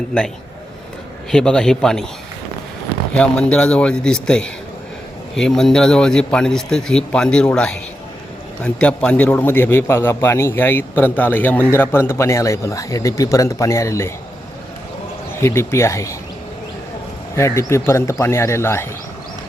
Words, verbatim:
नाही. हे बघा, हे पाणी ह्या मंदिराजवळ जे दिसतंय, हे मंदिराजवळ जे पाणी दिसतंय हे पांदी रोड आहे. आणि त्या पांदी रोडमध्ये हे बघा पाणी ह्या इथपर्यंत आलं, ह्या मंदिरापर्यंत पाणी आलं आहे. पण ह्या डीपीपर्यंत पाणी आलेलं आहे. ही डीपी आहे, ह्या डीपीपर्यंत पाणी आलेलं आहे.